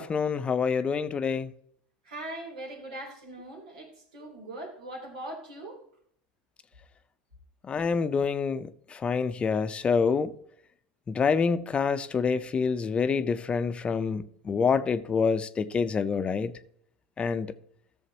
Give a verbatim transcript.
Afternoon, how are you doing today? Hi, very good afternoon. It's too good. What about you? I am doing fine here. So, driving cars today feels very different from what it was decades ago, right? And